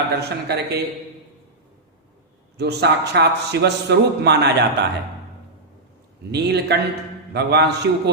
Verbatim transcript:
दर्शन करके जो साक्षात शिव स्वरूप माना जाता है, नीलकंठ भगवान शिव को